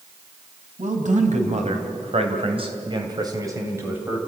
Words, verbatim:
"Well done, good mother!" cried the Prince, again thrusting his hand into his purse.